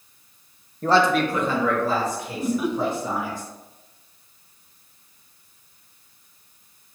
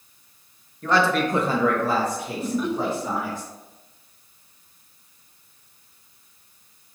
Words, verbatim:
You ought to be put under a glass case and placed on it.